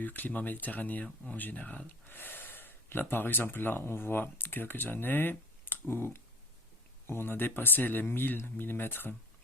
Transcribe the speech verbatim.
du climat méditerranéen en général. Là, par exemple, là, on voit quelques années où, où on a dépassé les mille millimètres